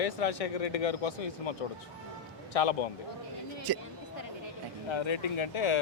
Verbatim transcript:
YS Rajasekhara Reddy గారి కోసం ఈ సినిమా చూడొచ్చు, చాలా బాగుంది. రేటింగ్ అంటే